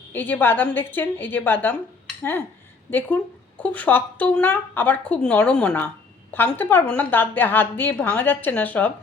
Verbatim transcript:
এই যে বাদাম দেখছেন, এই যে বাদাম, হ্যাঁ দেখুন খুব শক্তও না আবার খুব নরমও না, ভাঙতে পারবো না, দাঁত দিয়ে হাত দিয়ে ভাঙা যাচ্ছে না সব।